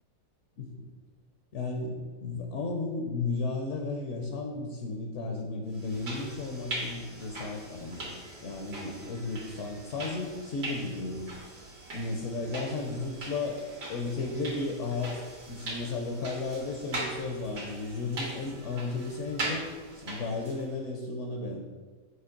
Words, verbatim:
Yani ama bu mücadele ve yaşam biçimini tercih etmek ve deneyimlemiş olmak büyük bir cesaret bence. Yani o duygusal. Sadece şeyi de biliyorum. Mesela gerçekten vücutla entegre bir hayat için mesela lokallerde şöyle bir söz var. Vücudun en anlamlı şey de daire ve enstrümanı be.